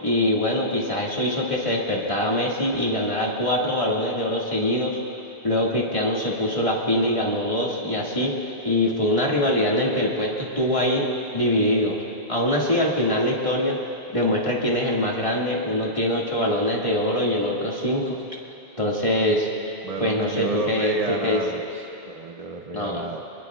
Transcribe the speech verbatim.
Y bueno, quizás eso hizo que se despertara Messi y ganara cuatro balones de oro seguidos. Luego Cristiano se puso las pilas y ganó dos y así. Y fue una rivalidad en la que el puesto estuvo ahí dividido. Aún así, al final la historia demuestra quién es el más grande. Uno tiene ocho balones de oro y el otro cinco. Entonces, bueno, pues no sé tú qué, qué es. No, no.